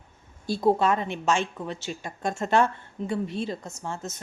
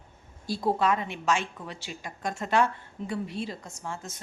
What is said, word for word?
eco car અને bike વચ્ચે ટક્કર થતાં ગંભીર અકસ્માત